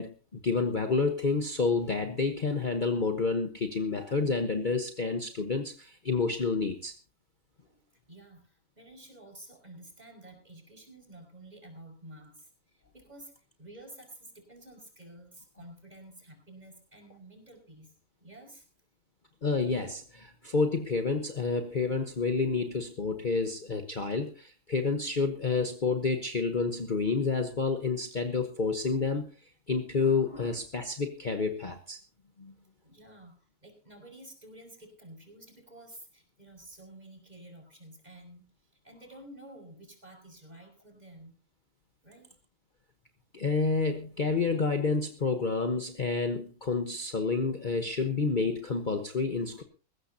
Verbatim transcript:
given regular things so that they can handle modern teaching methods and understand students' emotional needs. Yeah, parents should also understand that education is not only about marks because real success depends on skills, confidence, happiness, and mental peace. Yes? Uh, yes, for the parents, uh, parents really need to support his uh, child. Parents should uh, support their children's dreams as well instead of forcing them into uh, specific career paths. Yeah, like nowadays students get confused because there are so many career options and and they don't know which path is right for them, right? Uh, career guidance programs and counseling uh, should be made compulsory in school.